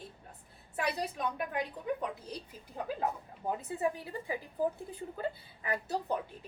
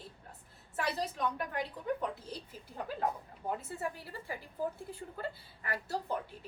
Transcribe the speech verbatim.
Eight plus. Size wise লংটা vary করবে, forty eight fifty হবে লংটা। Body size available thirty four থেকে শুরু করে একদম ফর্টি এইট।